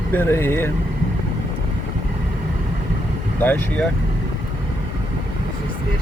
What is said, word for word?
береги. Далі як?